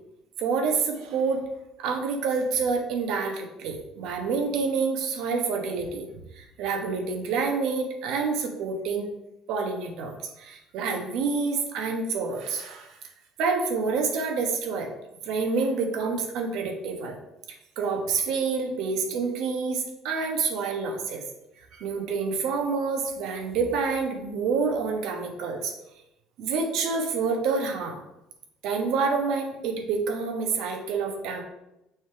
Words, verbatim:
Forests support agriculture indirectly by maintaining soil fertility, regulating climate, and supporting pollinators like bees and birds. When forests are destroyed, framing becomes unpredictable. Crops fail, pests increase, and soil losses. Nutrient farmers then depend more on chemicals, which further harm the environment. It becomes a cycle of damage.